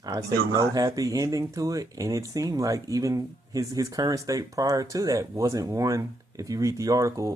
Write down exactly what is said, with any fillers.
I'd say no happy ending to it. And it seemed like even his, his current state prior to that wasn't one, if you read the article,